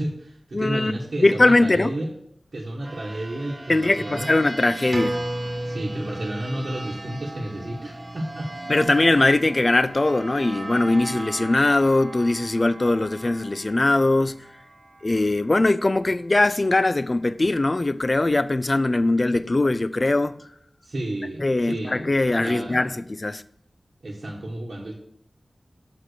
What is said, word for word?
¿Tú te imaginas que virtualmente, ¿no? Que sea una tragedia. Tendría que pasar una tragedia. Sí, que el Barcelona no de los dos puntos que necesita. Pero también el Madrid tiene que ganar todo, ¿no? Y bueno, Vinicius lesionado, tú dices igual todos los defensas lesionados. Eh, bueno, y como que ya sin ganas de competir, ¿no? Yo creo, ya pensando en el Mundial de Clubes, yo creo. Sí, eh, sí. ¿Para qué arriesgarse quizás? Están como jugando